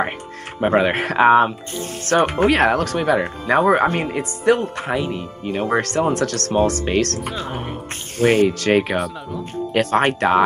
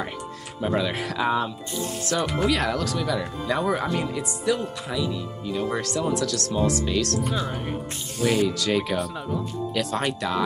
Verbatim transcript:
Sorry, my brother. Um, so, oh yeah, that looks way better. Now we're, I mean, it's still tiny, you know, we're still in such a small space. Wait, Jacob, if I die,